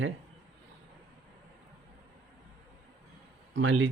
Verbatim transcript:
है, मान लीजिए